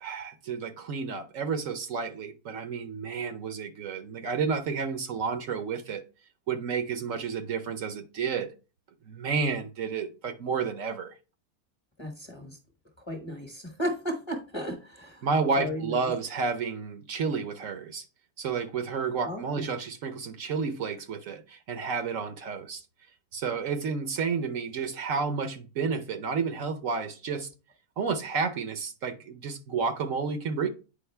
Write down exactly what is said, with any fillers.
to like clean up ever so slightly, but I mean, man, was it good. Like I did not think having cilantro with it would make as much as a difference as it did. But man, did it like more than ever. That sounds quite nice. My wife Very loves nice. having chili with hers. So like with her guacamole, she'll Oh, actually sprinkle some chili flakes with it and have it on toast. So it's insane to me just how much benefit, not even health wise, just almost happiness, like just guacamole can bring.